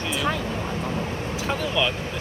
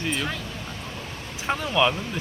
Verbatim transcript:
차 있는 거 맞잖아. 차는 왔는데